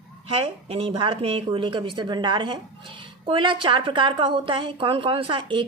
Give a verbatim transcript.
है, यानी भारत में कोयले का विस्तृत भंडार है। कोयला चार प्रकार का होता है। कौन कौन सा? एक